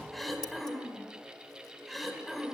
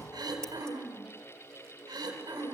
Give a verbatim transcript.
(no speech)